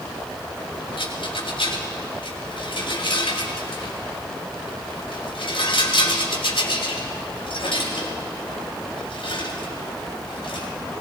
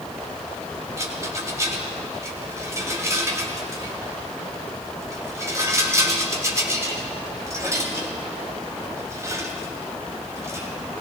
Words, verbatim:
(no speech)